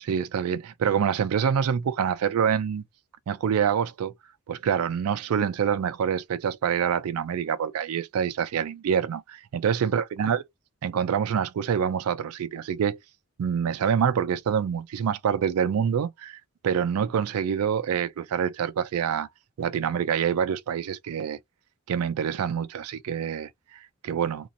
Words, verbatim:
Sí, está bien. Pero como las empresas nos empujan a hacerlo en, en julio y agosto, pues claro, no suelen ser las mejores fechas para ir a Latinoamérica, porque ahí estáis hacia el invierno. Entonces siempre al final encontramos una excusa y vamos a otro sitio. Así que mm, me sabe mal porque he estado en muchísimas partes del mundo, pero no he conseguido eh, cruzar el charco hacia Latinoamérica. Y hay varios países que, que me interesan mucho. Así que, que bueno,